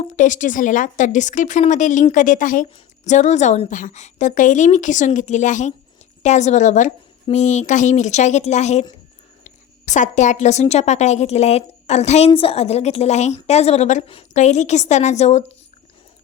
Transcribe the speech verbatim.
खूप टेस्टी झालेला, तर डिस्क्रिप्शनमध्ये लिंक देत आहे, जरूर जाऊन पहा. तर कैरी मी खिसून घेतलेली आहे. त्याचबरोबर मी काही मिरच्या घेतल्या आहेत, सात ते आठ लसूणच्या पाकळ्या घेतलेल्या आहेत, अर्धा इंच अद्रक घेतलेला आहे. त्याचबरोबर कैरी खिसताना जो